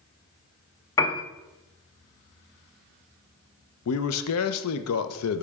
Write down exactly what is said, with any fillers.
We were scarcely got thither